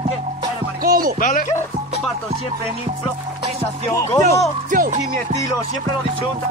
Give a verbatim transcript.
¿Cómo? Dale. Parto siempre en improvisación. ¿Cómo? Y mi estilo siempre lo disfruta.